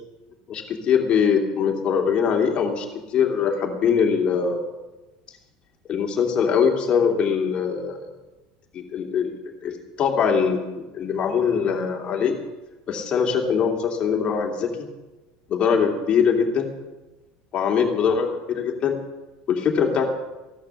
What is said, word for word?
مش كتير بي- متفرجين عليه او مش كتير حابين ال- المسلسل قوي بسبب ال- ال- ال- ال- الطابع اللي معمول عليه. بس انا شايف ان هو مسلسل نمرة واحد ذكي بدرجة كبيرة جدا، وعميق بدرجة كبيرة جدا. والفكرة بتاعت